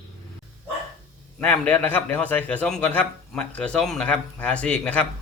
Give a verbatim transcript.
น้ำเดือดนะครับเดี๋ยวเขาใส่เขือส้มก่อนครับมะเขือส้มนะครับพาซีกนะครับ